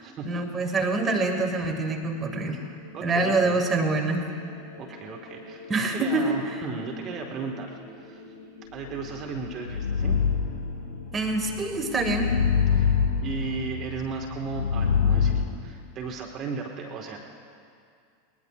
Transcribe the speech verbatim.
No, pues algún talento se me tiene que ocurrir. En algo Okey, debo ser buena. okey, okey. Yo te quería, mm, yo te quería preguntar, ¿a ti te gusta salir mucho de fiesta, sí? Eh, sí, está bien. Y eres más como, a ver, ¿cómo decirlo? ¿Te gusta prenderte? O sea,